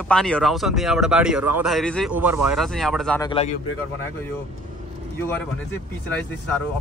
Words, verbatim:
पानीहरू आउँछ नि यहाँबाट बाढीहरू आउँदाखेरि चाहिँ ओभर भएर चाहिँ यहाँबाट जानको लागि यो ब्रेकर बनाएको यो यो गऱ्यो भने चाहिँ पिचलाई चाहिँ साह्रो